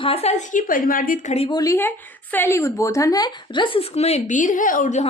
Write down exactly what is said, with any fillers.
भाषा इसकी परिमार्जित खड़ी बोली है, शैली उद्बोधन है, रस इसमें वीर है और जहाँ